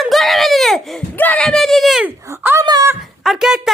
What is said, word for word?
Göremediniz. Göremediniz. Ama arkadaşlar